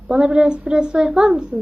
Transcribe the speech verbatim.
Bana biraz espresso yapar mısın?